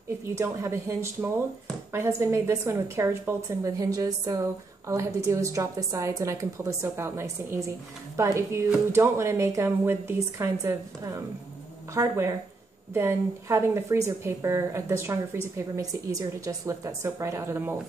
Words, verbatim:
if you don't have a hinged mold. My husband made this one with carriage bolts and with hinges, so all I have to do is drop the sides and I can pull the soap out nice and easy. But if you don't want to make them with these kinds of um, hardware, then having the freezer paper, uh, the stronger freezer paper, makes it easier to just lift that soap right out of the mold.